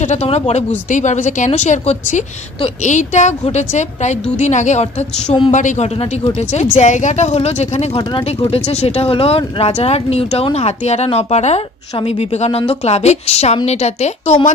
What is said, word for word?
সেটা তোমরা পরে বুঝতেই পারবে যে কেন শেয়ার করছি। তো এইটা ঘটেছে প্রায় দুদিন আগে, অর্থাৎ সোমবার এই ঘটনাটি ঘটেছে। জায়গাটা হলো যেখানে ঘটনাটি ঘটেছে সেটা হলো রাজারহাট নিউ টাউন হাতিয়ারা নপাড়ার স্বামী বিবেকানন্দ ক্লাবের সামনেটাতে। তোমার